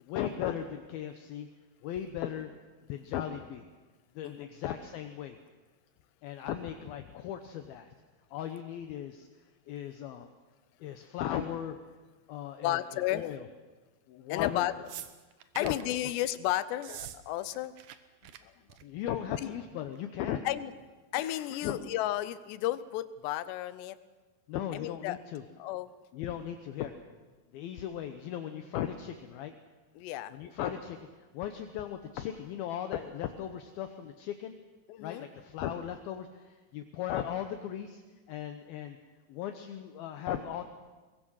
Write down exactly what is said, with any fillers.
way better than K F C, way better than Jollibee, the, the exact same weight. And I make like quarts of that. All you need is is uh, is flour, uh, butter, and, and oil. And a butter. I mean, do you use butter also? You don't have to use butter. You can. I mean, I mean, you you you, you don't put butter on it. No, I you mean don't the, need to. Oh. You don't need to. Here, the easy way is, you know, when you fry the chicken, right? Yeah. When you fry the chicken, once you're done with the chicken, you know all that leftover stuff from the chicken, mm-hmm. right? Like the flour leftovers. You pour out all the grease, and and once you uh, have all